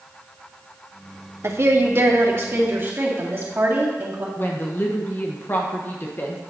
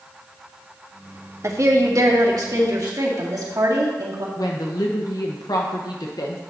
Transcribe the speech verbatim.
I fear you dare not expend your strength on this party, inqu- When the liberty and property defend